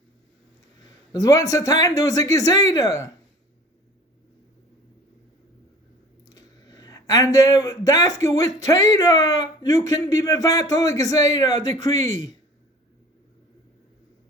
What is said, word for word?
Because once a time there was a Gezerah. And uh, dafka with Torah, you can be mevatel a Gezerah, a decree.